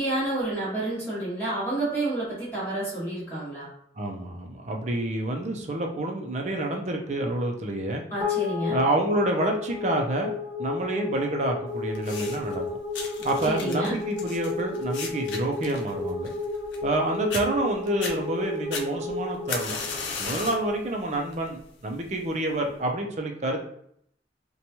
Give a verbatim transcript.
யான ஒரு நபர்ன்னு சொல்றீங்கல்ல, அவங்க போய் உங்கள பத்தி தவறா சொல்லியிருக்காங்களா? ஆமா, ஆமா. அப்படி வந்து சொல்லக்கூடும் நெறைய நடந்திருக்கு அலுவலகத்திலேயே. ஆ சரிங்க. அ அவங்களோட வளர்ச்சிக்காக நம்மளையே பலிகடா ஆக்கக்கூடிய நிலைமைலாம் நடக்கும். அப்ப சரிங்க. நம்பிக்கைக்குரியவர்கள் நம்பிக்கை துரோகியா மாறுவாங்க. அ அந்த தருணம் வந்து ரொம்பவே மிக மோசமான தருணம். முதல் நாள் வரைக்கும் நம்ம நண்பன், நம்பிக்கைக்குரியவர் அப்படின்னு சொல்லி கருத்